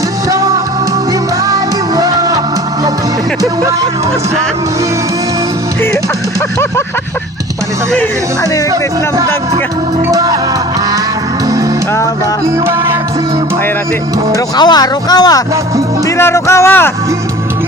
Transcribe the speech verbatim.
Aliwiktis ng vlog ka. Ah, ba? Ay, nasi. Rukawa, rukawa. Tira rukawa.